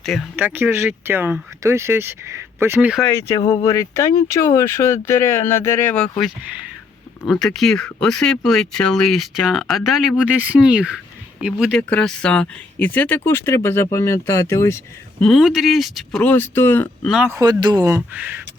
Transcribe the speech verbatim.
Так і життя. Хтось ось посміхається, говорить, та нічого, що дерев, на деревах ось таких осиплеться листя, а далі буде сніг і буде краса. І це також треба запам'ятати. Ось мудрість просто на ходу.